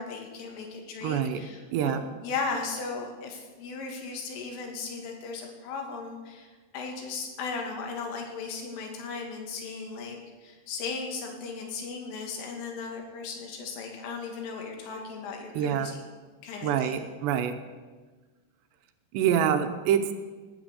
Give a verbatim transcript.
but you can't make it drink. Right. Yeah. Yeah, so if you refuse to even see that there's a problem, I just I don't know, I don't like wasting my time and seeing, like saying something and seeing this, and then the other person is just like, "I don't even know what you're talking about, you're Yeah. crazy," kinda thing. Right, right. Yeah, it's